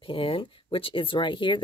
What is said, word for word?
pen, which is right here.